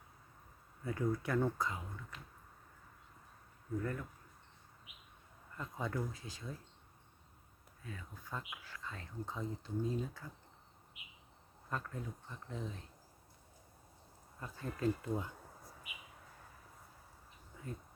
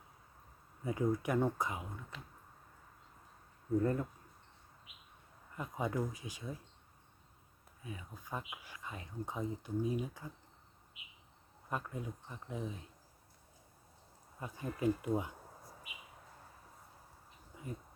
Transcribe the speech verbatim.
มาดูเจ้านกเขานะครับอยู่เลยลูกถ้าขอดูเฉยๆเขาฟักไข่ของเขาอยู่ตรงนี้นะครับฟักเลยลูกฟักเลยฟักให้เป็นตัวให้